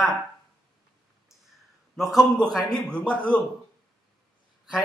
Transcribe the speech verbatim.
Nó không có khái niệm hướng bát hương. Khái